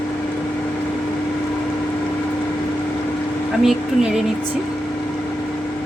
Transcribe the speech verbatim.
আমি একটু নেড়ে নিচ্ছি।